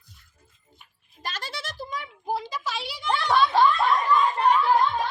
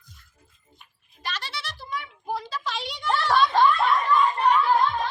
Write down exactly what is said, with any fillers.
দাদা দাদা তোমার বোনটা পালিয়ে গেল।